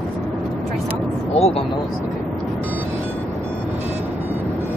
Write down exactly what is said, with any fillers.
Try songs? All of them, no. Okay.